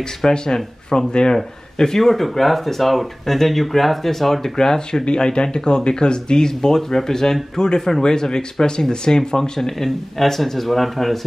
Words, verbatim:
expression from there. If you were to graph this out and then you graph this out, the graphs should be identical because these both represent two different ways of expressing the same function in essence is what I'm trying to say.